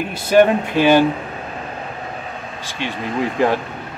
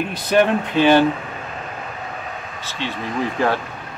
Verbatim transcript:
eighty-seven pin, excuse me, we've got